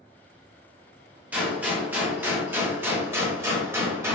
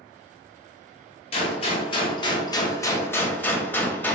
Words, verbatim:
(no speech)